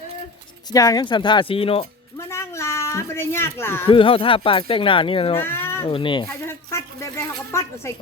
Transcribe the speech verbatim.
ย่างยังสันทาสีเนาะมานั่งลาไม่ได้ยากหลาคือเฮาท่าปากแต่งหน้านี่เนาะเออนี่ใครจะปัดได้ๆเฮาก็ปัดใส่